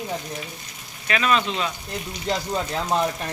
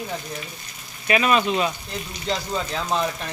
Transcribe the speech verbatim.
ਕਹਿੰਦਾ ਸੂਆ ਇਹ ਦੂਜਾ ਸੂਆ ਕਿਹਾ ਮਾਲਕਾਂ ਨੇ